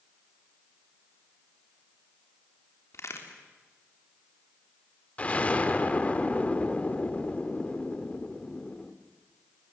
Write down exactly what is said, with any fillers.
(no speech)